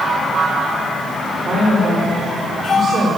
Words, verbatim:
I am, uh, you said,